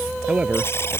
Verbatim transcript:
However, at